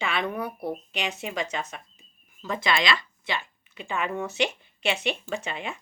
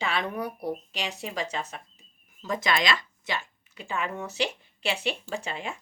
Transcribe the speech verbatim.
कीटाणुओं को कैसे बचा सकते बचाया जाए कीटाणुओं से कैसे बचाया